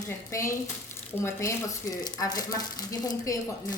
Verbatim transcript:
jen pen, ou mwen pen, paske avèk ma gen pou m kreye kontenu